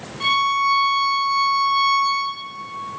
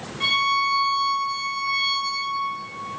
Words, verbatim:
(no speech)